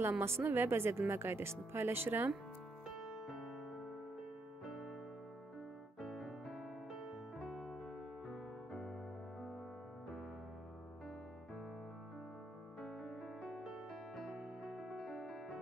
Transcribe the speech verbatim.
hazırlanmasını və bəzədilmə qaydasını paylaşıram.